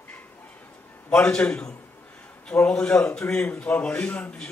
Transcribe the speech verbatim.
বাড়ি চেঞ্জ করো। তোমার মতো যারা, তুমি তোমার বাড়ি না